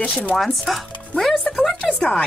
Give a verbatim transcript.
edition ones. Where's the collector's guide?